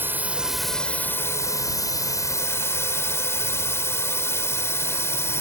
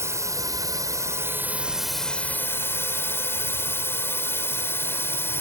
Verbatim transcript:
(no speech)